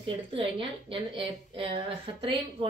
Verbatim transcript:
എടുത്തു കഴിഞ്ഞാൽ ഞാൻ അത്രയും